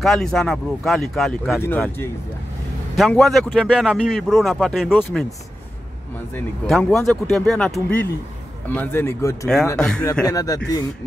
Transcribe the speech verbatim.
Kali sana bro, kali kali kali kali. Tangu anze kutembea na mimi bro napata endorsements. Manze ni God. Tangu anze kutembea na Tumbili. Manze ni God. Yeah. Na pia another thing